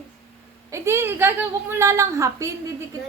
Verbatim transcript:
Eh di, igagawag mo lalanghapin, didikit.